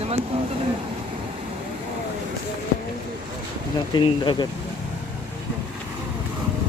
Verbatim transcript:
Natin dagat.